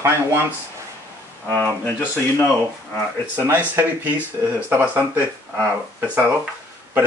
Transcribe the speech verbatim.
client wants. Um, and just so you know, uh, it's a nice heavy piece. Está bastante uh, pesado.